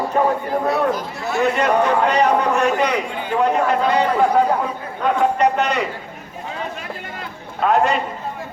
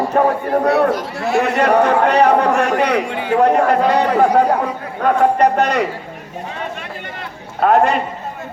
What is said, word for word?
वतीने मिळून नियोजन कोपरे अमोल वैद्य शिवाजी कटरे प्रसाद सत्याहत्तर आदेश